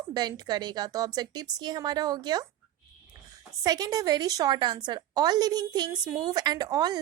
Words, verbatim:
Bend करेगा। तो objectives ये हमारा हो गया। सेकेंड है very short answer, all living things move and all